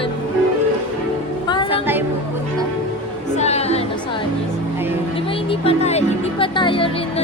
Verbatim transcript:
Parang, saan tayo pupunta? Sa, ano, sa Anis. Di ba hindi pa tayo, hindi pa tayo rin